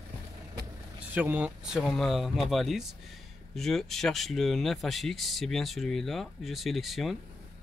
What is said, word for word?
sur, mon, sur ma, ma valise. Je cherche le neuf H X, c'est bien celui-là. Je sélectionne